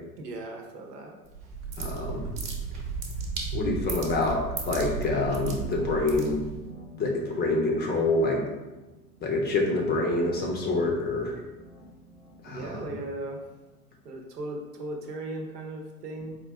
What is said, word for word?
Yeah, I feel that. Um, what do you feel about like um, the brain, the brain control, like like a chip in the brain of some sort, or? Yeah, um, like a, a total, totalitarian kind of thing.